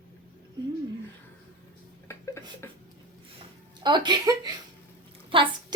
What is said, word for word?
okay first